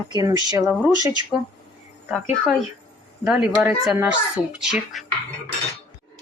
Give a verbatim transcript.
Кину ще лаврушечку. Так, і хай далі вариться наш супчик.